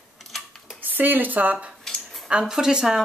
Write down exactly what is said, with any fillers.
seal it up and put it out